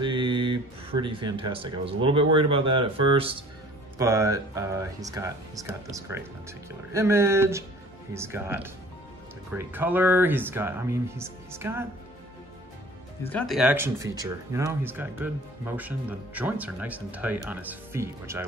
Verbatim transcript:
pretty fantastic. I was a little bit worried about that at first, but uh, he's got he's got this great lenticular image. He's got the great color. He's got, I mean, he's he's got he's got the action feature. You know, he's got good motion. The joints are nice and tight on his feet, which I